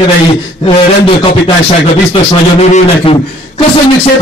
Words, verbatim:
rendőrkapitányságra biztos nagyon örül nekünk. Köszönjük szépen!